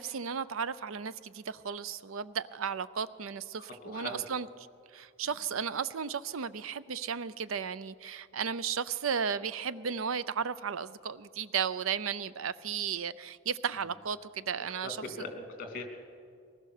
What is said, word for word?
نفسي إن أنا أتعرّف على ناس جديدة خالص، وأبدأ علاقات من الصفر، برضه وأنا حلو ده. أصلًا ش شخص أنا أصلًا شخص ما بيحبش يعمل كده، يعني أنا مش شخص بيحب إن هو يتعرّف على أصدقاء جديدة، ودايمًا يبقى في يفتح علاقات وكده، أنا شخص مختفية.